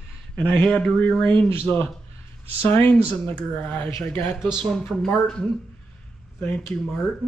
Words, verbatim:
And I had to rearrange the signs in the garage. I got this one from Martin. Thank you, Martin.